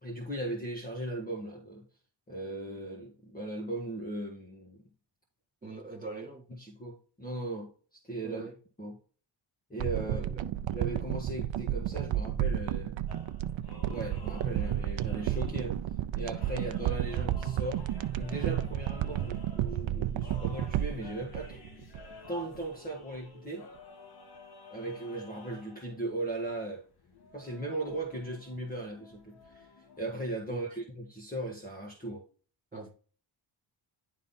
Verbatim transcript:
Et du coup, il avait téléchargé l'album, là. Euh, bah, l'album euh, euh, dans les jambes. Chico. Non, non, non. C'était là. Bon. Et euh, j'avais commencé à écouter comme ça, je me rappelle. Euh, ouais, je me rappelle, j'avais, j'avais choqué. Hein. Et après, il y a Dans la légende qui sort. Donc, déjà, le premier album, je, je, je me suis pas mal tué, mais j'ai même pas tant de temps que ça pour l'écouter. Avec, ouais, je me rappelle du clip de Oh là là. Je pense que c'est le même endroit que Justin Bieber, il a fait son clip. Et après, il y a Dans la légende qui sort et ça arrache tout. Hein. Ah.